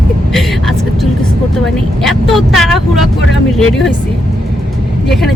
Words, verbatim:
আজকে চুল কিছু করতে পারিনি, এত তাড়াহুড়া করে আমি রেডি হয়েছি যেখানে